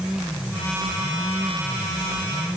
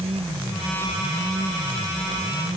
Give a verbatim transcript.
(no speech)